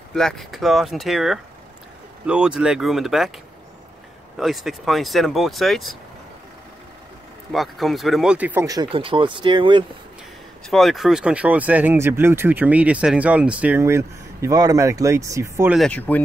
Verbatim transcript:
Black cloth interior, loads of leg room in the back, ISOFIX points set on both sides. Mokka comes with a multifunctional control steering wheel. It's for all your cruise control settings, your Bluetooth, your media settings, all in the steering wheel. You've automatic lights, you've full electric windows.